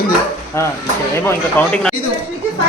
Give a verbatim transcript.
ఇంకా కౌంటింగ్